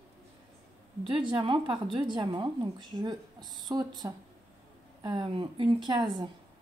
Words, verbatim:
deux diamants par deux diamants. Donc je saute euh, une case